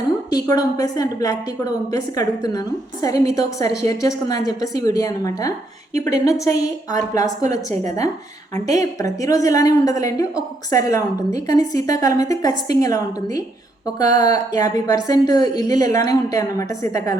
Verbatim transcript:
Tea కూడా వంపేసి అంటే black tea కూడా వంపేసి కడుగుతున్నాను. సరే మీతో ఒకసారి షేర్ చేసుకుందాం అని చెప్పేసి వీడియో అనమాట. ఇప్పుడు ఎన్ని వచ్చాయి? ఆరు ప్లాస్కోలు వచ్చాయి కదా. అంటే ప్రతిరోజు ఇలానే ఉండదులేండి, ఒక్కొక్కసారి ఇలా ఉంటుంది. కానీ శీతాకాలం అయితే ఖచ్చితంగా ఇలా ఉంటుంది. ఒక యాభై పర్సెంట్ ఇల్లులు ఇలానే ఉంటాయి అన్నమాట శీతాకాలం.